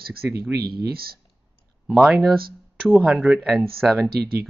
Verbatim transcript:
sixty degrees minus two hundred seventy degrees.